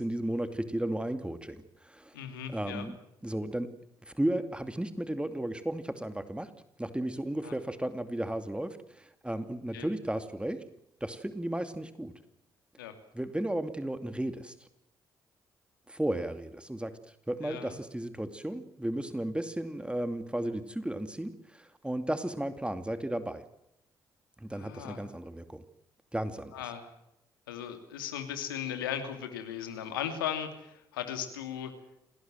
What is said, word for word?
in diesem Monat kriegt jeder nur ein Coaching. Mhm, ähm, ja. So, dann früher habe ich nicht mit den Leuten darüber gesprochen, ich habe es einfach gemacht, nachdem ich so ungefähr verstanden habe, wie der Hase läuft. Ähm, und natürlich, ja. da hast du recht, das finden die meisten nicht gut. Ja. Wenn, wenn du aber mit den Leuten redest, vorher redest und sagst, hört mal, ja. das ist die Situation, wir müssen ein bisschen ähm, quasi die Zügel anziehen und das ist mein Plan, seid ihr dabei? Und dann hat ah. das eine ganz andere Wirkung. Ganz anders. Ah. Also ist so ein bisschen eine Lernkurve gewesen. Am Anfang hattest du